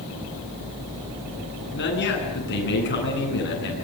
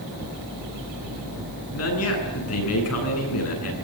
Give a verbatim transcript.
None yet, but they may come any minute. And